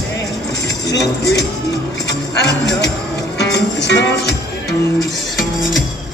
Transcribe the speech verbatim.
So pretty, I know it's not yours.